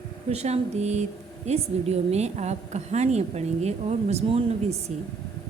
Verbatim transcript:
खुशामदीद। इस वीडियो में आप कहानियाँ पढ़ेंगे और मज़मून नवीसी